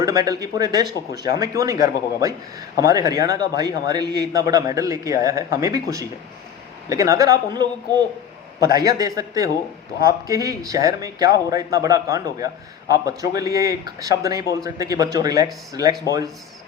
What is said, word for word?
Gold medal की पूरे देश को खुशी है, हमें क्यों नहीं गर्व होगा भाई। हमारे हरियाणा का भाई हमारे लिए इतना बड़ा मेडल लेके आया है, हमें भी खुशी है। लेकिन अगर आप उन लोगों को बधाइयाँ दे सकते हो तो आपके ही शहर में क्या हो रहा है, इतना बड़ा कांड हो गया, आप बच्चों के लिए एक शब्द नहीं बोल सकते कि बच्चों रिलैक्स रिलैक्स बॉयज़